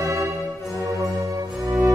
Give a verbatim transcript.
(no speech)